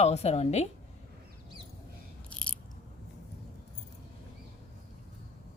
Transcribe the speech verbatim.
అవసరం అండి.